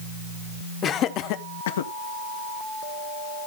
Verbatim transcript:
(no speech)